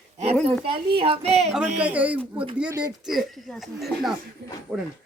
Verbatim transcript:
এতকালই হবে আবার এই উপর দিয়ে দেখছে না ওরে